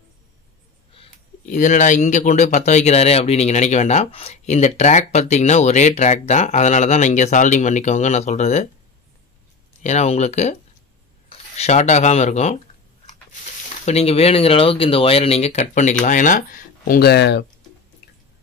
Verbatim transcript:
இதனடா இங்கே கொண்டு போய் பற்ற வைக்கிறாரு அப்படின்னு நீங்கள் நினைக்க வேண்டாம். இந்த ட்ராக் பார்த்திங்கன்னா ஒரே ட்ராக் தான், அதனால தான் நான் இங்கே சால்டிங் பண்ணிக்கோங்க நான் சொல்கிறது. ஏன்னா உங்களுக்கு ஷார்ட் ஆகாமல் இருக்கும். இப்போ நீங்கள் வேணுங்கிற அளவுக்கு இந்த ஒயரை நீங்கள் கட் பண்ணிக்கலாம். ஏன்னா உங்கள்